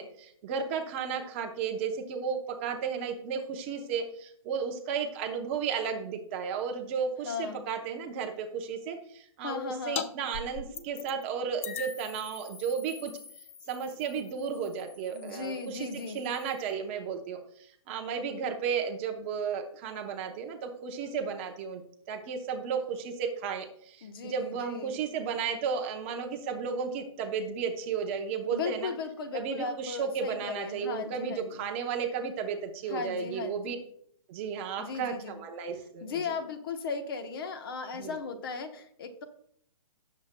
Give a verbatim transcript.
घर का खाना खा के जैसे कि वो पकाते हैं ना इतने खुशी से, वो उसका एक अनुभव ही अलग दिखता है और जो खुद से हाँ। पकाते हैं ना घर पे खुशी से अ, हाँ, हाँ, उससे हाँ। इतना आनंद के साथ और जो तनाव जो भी कुछ समस्या भी दूर हो जाती है। अ, जी, खुशी जी, से जी। खिलाना चाहिए मैं बोलती हूँ। अ, मैं भी घर पे जब अ, खाना बनाती हूँ ना तो खुशी से बनाती हूँ ताकि सब लोग खुशी से खाएँ। जी, जब जी। हम खुशी से बनाएँ तो अ, मानो कि सब लोगों की तबीयत भी अच्छी हो जाएगी। ये बोलते हैं ना, बिल्कुल, बिल्कुल, कभी बिल्कुल, भी आप खुश अ, होके सही कह बनाना रहे हैं। चाहिए, हाँ उनका जी, भी हाँ जो जी। खाने वाले का भी तबीयत अच्छी हो हाँ जी, जाएगी, हाँ वो भी जी। जी हाँ, जी, आपका जी, क्या जी। मानना है इस जी, जी, आप बिल्कुल सही कह रही हैं। अ, ऐसा जी। होता है, एक तो